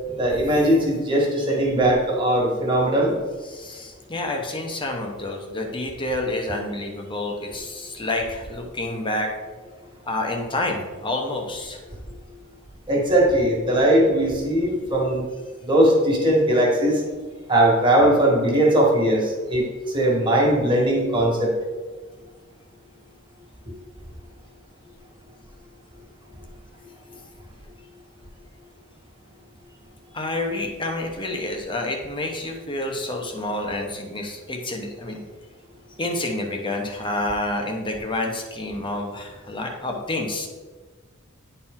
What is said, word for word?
The images is just sending back or phenomenal. Yeah, I've seen some of those. The detail is unbelievable. It's like looking back uh, in time, almost. Exactly, the light we see from those distant galaxies have traveled for billions of years. It's a mind-blending concept. I re- I mean, it really is. Uh, it makes you feel so small and significant. I mean, insignificant uh, in the grand scheme of life of things.